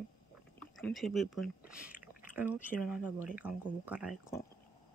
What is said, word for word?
삼십이 분 일곱 시면 하자 머리 감고 못 갈아입고